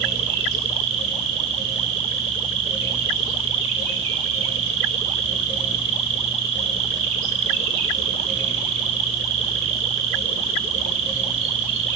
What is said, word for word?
(no speech)